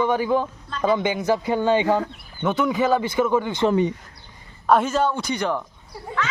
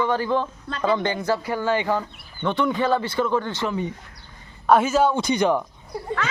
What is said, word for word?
পাৰিব কাৰণ বেংজাপ খেল নাই এখন নতুন খেল আৱিষ্কাৰ কৰি দিছোঁ আমি আহি যা উঠি যা